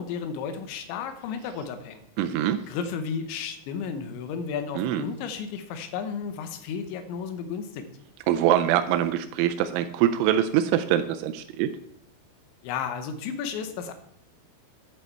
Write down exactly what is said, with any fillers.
deren Deutung stark vom Hintergrund abhängen. Mhm. Begriffe wie Stimmen hören werden oft mhm. unterschiedlich verstanden, was Fehldiagnosen begünstigt. Und woran merkt man im Gespräch, dass ein kulturelles Missverständnis entsteht? Ja, also typisch ist, dass